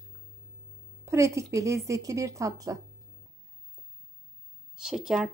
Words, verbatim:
Pratik ve lezzetli bir tatlı. Şeker